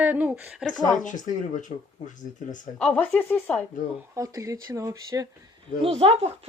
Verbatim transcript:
Ну, реклама. Сайт «Щасливий рибачок», можеш зайти на сайт. А, у вас є свій сайт? Да. Отлично, вообще. Да. Ну, запах